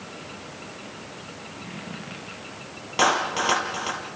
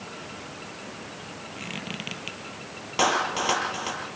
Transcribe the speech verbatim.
(no speech)